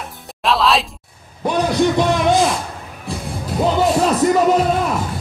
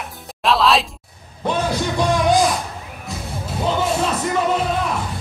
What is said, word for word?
dá like. Bora, Chico, bora lá! Vamos pra cima, bora lá!